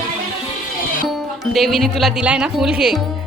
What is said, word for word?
देवीने तुला दिलाय ना फुल, घे.